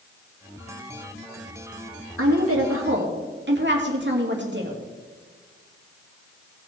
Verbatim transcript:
I'm in a bit of a hole, and perhaps you can tell me what to do.